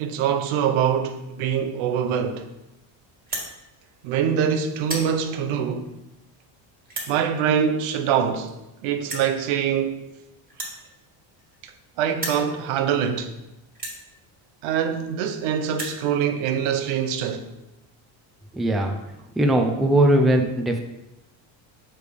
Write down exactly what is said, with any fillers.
It's also about being overwhelmed. When there is too much to do, my brain shutdowns. It's like saying, I can't handle it. And this ends up scrolling endlessly instead. Yeah, you know, overwhelm def-